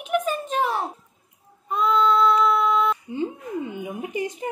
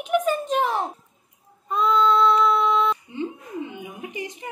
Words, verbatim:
வீட்ல செஞ்சோம். ரொம்ப டேஸ்டா